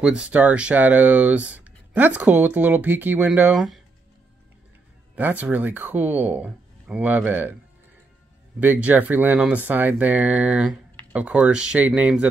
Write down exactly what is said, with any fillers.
with star shadows. That's cool with the little peeky window. That's really cool. I love it. Big Jeffrey Lynn on the side there. Of course, shade names at